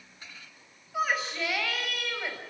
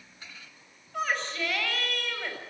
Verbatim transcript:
For shame!